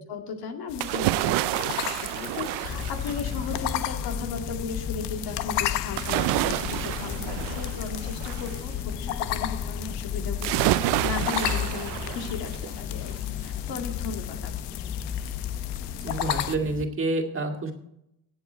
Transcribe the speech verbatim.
হতে চান না, আপনি আপনাকে সহযোগিতার কথাবার্তাগুলো শুনে কিন্তু এখন বেশ হালকা হালকা করার চেষ্টা করবো। ভবিষ্যতে কোনো অসুবিধা না হলে খুশি রাখতে পারি। তো অনেক ধন্যবাদ আপনাকে। আসলে নিজেকে আ খুশি